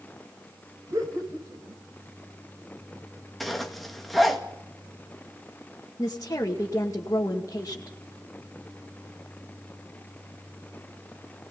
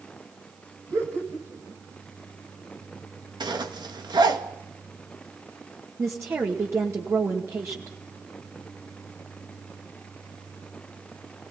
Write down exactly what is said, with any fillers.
Miss Terry began to grow impatient.